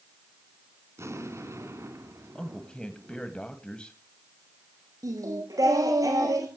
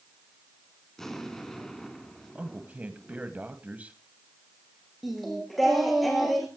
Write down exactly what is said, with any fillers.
Uncle can't bear doctors. Ite eri